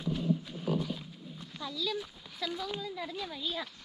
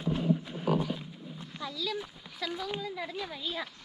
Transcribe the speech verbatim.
കല്ലും സംഭവങ്ങളും നിറഞ്ഞ വഴിയാണ്.